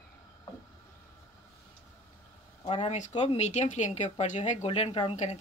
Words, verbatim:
और हम इसको मीडियम फ्लेम के ऊपर जो है गोल्डन ब्राउन करने